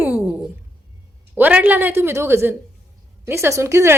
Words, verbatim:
ओरडला नाही तुम्ही दोघ जण निसासून किंजळा